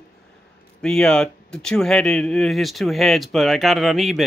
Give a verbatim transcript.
the uh, the two-headed his two heads, but I got it on eBay.